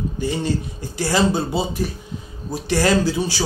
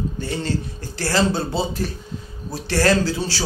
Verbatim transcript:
لان اتهام بالباطل واتهام بدون شهود